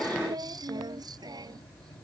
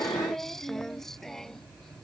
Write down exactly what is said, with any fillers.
(no speech)